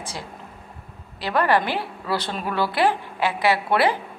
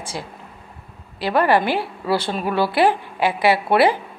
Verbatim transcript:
আছে। এবার আমি রসুনগুলোকে এক এক করে